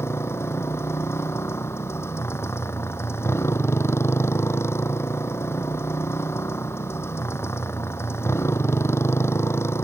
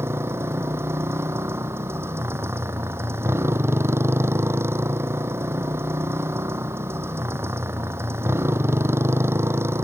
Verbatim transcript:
(no speech)